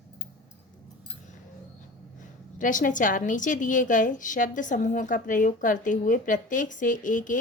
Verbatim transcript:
प्रश्न चार, नीचे दिए गए शब्द समूहों का प्रयोग करते हुए प्रत्येक से एक एक